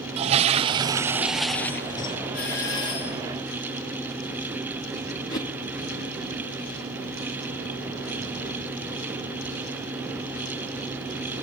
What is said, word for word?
(no speech)